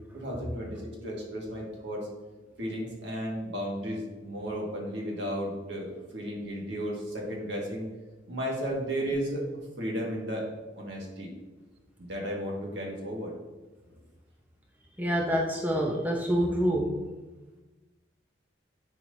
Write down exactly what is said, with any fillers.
twenty twenty-six to express my thoughts, feelings, and boundaries more openly without uh, feeling guilty or second guessing myself. There is freedom in the honesty that I want to carry forward. Yeah, that's uh, that's so true.